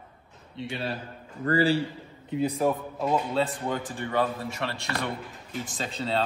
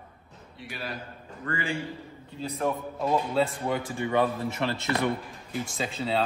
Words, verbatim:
you're gonna really give yourself a lot less work to do rather than trying to chisel each section out.